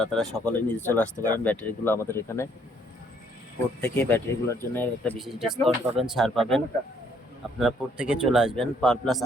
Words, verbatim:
তারা সকলে নিজে চলে আসতে পারেন। ব্যাটারিগুলো আমাদের এখানে প্রত্যেকে ব্যাটারিগুলোর জন্য একটা বিশেষ ডিসকাউন্ট পাবেন, ছাড় পাবেন। আপনারা প্রত্যেকে চলে আসবেন। Power plus